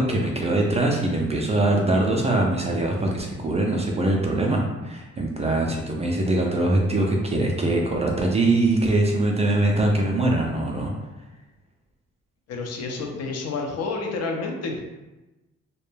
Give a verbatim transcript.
que me quedo detrás y le empiezo a dar dardos a mis aliados para que se curen, no sé cuál es el problema. En plan, si tú me dices de gato al objetivo que quieres que corra hasta allí, que simplemente me meta, que me muera, no, no. Pero si eso, de eso va el juego, literalmente.